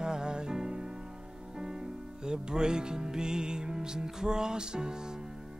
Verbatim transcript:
They're breaking beams and crosses